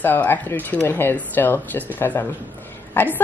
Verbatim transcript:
So I threw two in his still just because I'm, I just like